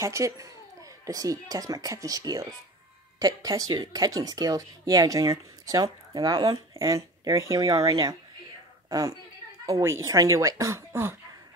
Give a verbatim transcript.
catch it to see test my catching skills. T test your catching skills. Yeah, Junior. So I got one, and there here we are right now. Um. Oh wait, it's trying to get away. Oh, oh.